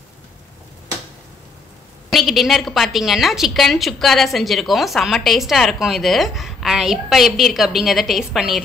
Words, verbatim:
இன்னைக்கு டின்னருக்கு பார்த்தீங்கன்னா சிக்கன் சுக்கா தான் செஞ்சுருக்கோம். செம்ம டேஸ்ட்டாக இருக்கும் இது. இப்போ எப்படி இருக்குது அப்படிங்கிறத டேஸ்ட் பண்ணிடலாம்.